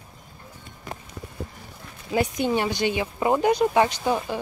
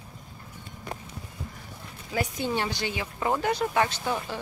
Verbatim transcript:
Насіння вже є в продажу, так що